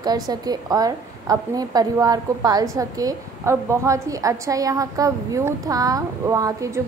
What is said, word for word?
कर सके और अपने परिवार को पाल सके। और बहुत ही अच्छा यहाँ का व्यू था, वहाँ के जो